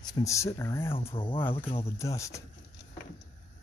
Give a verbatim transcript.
It's been sitting around for a while. Look at all the dust.